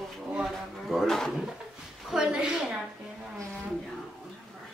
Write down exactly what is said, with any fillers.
Whatever. Guarda qui. Con le